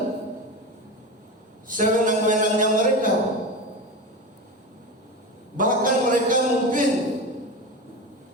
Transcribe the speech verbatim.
sewenang-wenangnya mereka. Bahkan mereka mungkin